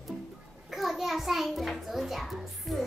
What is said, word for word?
扣掉上一个主角四